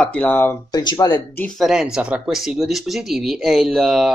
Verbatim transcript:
Infatti la principale differenza fra questi due dispositivi è il